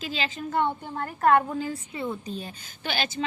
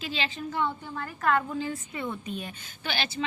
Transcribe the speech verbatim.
की रिएक्शन कहाँ होती है, हमारे कार्बोनिल्स पे होती है। तो एच